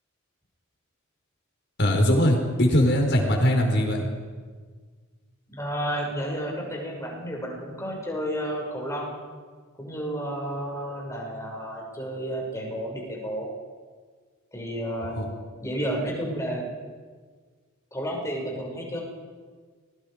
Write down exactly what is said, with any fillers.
À, Dũng ơi, bình thường thì rảnh bạn hay làm gì vậy? À, dạ giờ trong thời gian rảnh thì mình cũng có chơi ờ, cầu lông cũng như ờ, là ờ, chơi ờ, chạy bộ đi chạy bộ thì uh, Ồ, dạo giờ nói chung là cầu lông thì bình thường hay chơi.